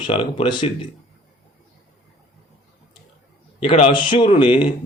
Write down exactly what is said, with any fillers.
శాలకు ప్రసిద్ధి. ఇక్కడ అష్షూరుని